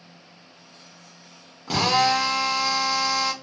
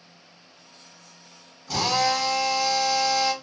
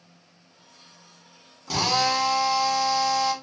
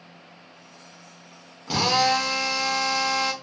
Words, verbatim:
(no speech)